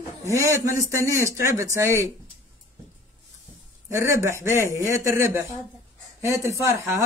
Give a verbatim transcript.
هات ما نستناش تعبت هاي. الربح باهي، هات الربح، هات الفرحة.